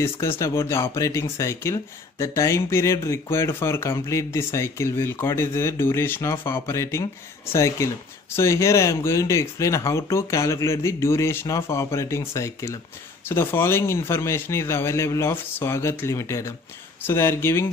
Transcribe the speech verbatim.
discussed about the operating cycle. The time period required for complete the cycle will called as the duration of operating cycle. So here I am going to explain how to calculate the duration of operating cycle. So the following information is available of Swagat Limited. So they are giving